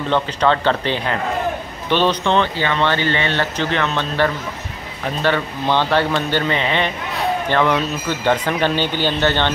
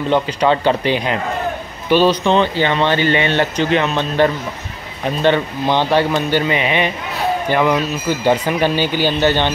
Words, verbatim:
Block start करते हैं। तो दोस्तों ये हमारी लाइन लग चुकी है, हम अंदर अंदर माता के मंदिर में हैं। यहाँ उनको दर्शन करने के लिए अंदर जाने